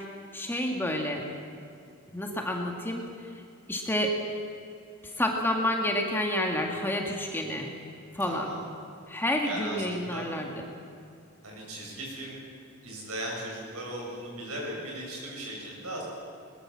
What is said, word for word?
şey böyle, nasıl anlatayım? İşte saklanman gereken yerler, hayat üçgeni falan. Her gün Yani aslında yayınlarlardı. hani çizgi film izleyen çocuklar olduğunu bilerek bilinçli bir şekilde